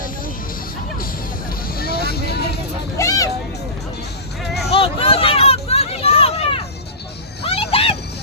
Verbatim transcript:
Oh, go, go!